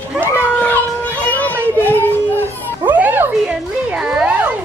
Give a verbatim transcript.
Hello! Hello, my babies! Casey and Leah!